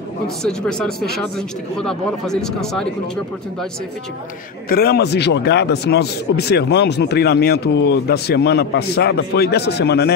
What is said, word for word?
Quando esses adversários fechados, a gente tem que rodar a bola, fazer eles cansarem e quando tiver oportunidade de ser efetivo. Tramas e jogadas, nós observamos no treinamento da semana passada, foi dessa semana, né?